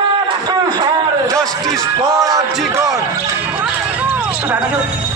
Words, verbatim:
Justice for R G God.